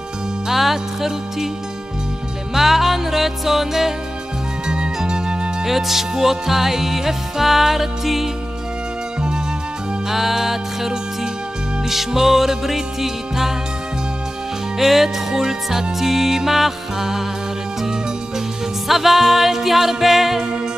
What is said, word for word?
את חירותי למען רצונך, את שבועותיי הפרתי. את חירותי לשמור בריתי איתך, את חולצתי מכרתי. סבלתי הרבה